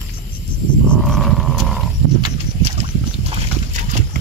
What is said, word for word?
(no speech)